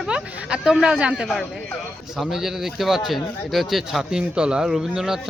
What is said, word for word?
আর তোমরাও জানতে পারবে। সামনে যেটা দেখতে পাচ্ছেন এটা হচ্ছে ছাতিমতলা রবীন্দ্রনাথ